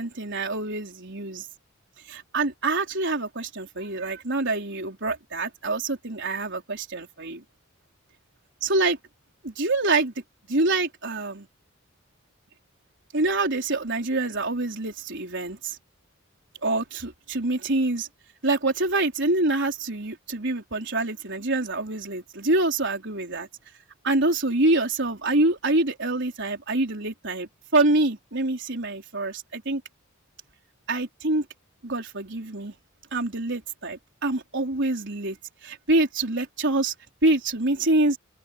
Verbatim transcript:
thing I always use. And I actually have a question for you. Like now that you brought that, I also think I have a question for you. So like, do you like the do you like um you know how they say Nigerians are always late to events or to to meetings, like whatever it's anything that has to you to be with punctuality, Nigerians are always late. Do you also agree with that? And also you yourself, are you are you the early type? Are you the late type? For me, let me say my first. I think I think God forgive me. I'm the late type. I'm always late. Be it to lectures, be it to meetings,